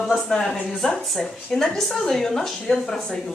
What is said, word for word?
Областная организация, и написала ее наш член профсоюза.